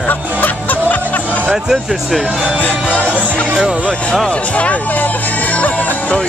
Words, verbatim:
That's interesting. Oh, look. Oh, right.